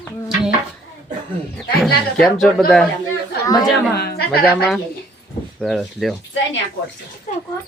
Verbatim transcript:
કેમ છો બધા? મજામાં મજામાં. સરસ લ્યો.